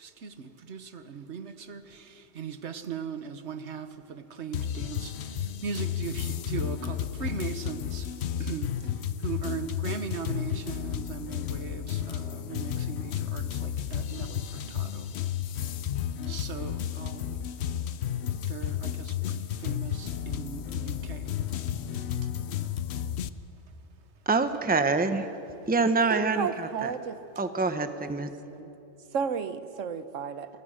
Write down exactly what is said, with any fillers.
excuse me, producer and remixer, and he's best known as one half of an acclaimed dance music duo called the Freemasons, who earned Grammy nominations and made waves uh, remixing major artists like Nelly Furtado. So um, they're, I guess, famous in the U K. Okay. Yeah, no, I hadn't got that. Oh, go ahead, Figment. Sorry, sorry, Violet.